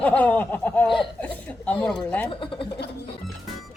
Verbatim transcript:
안 물어볼래?